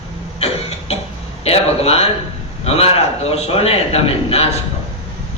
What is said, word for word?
હે ભગવાન, અમારા દોષોને તમે નાશ કરો,